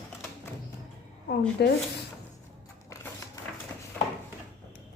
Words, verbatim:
on this.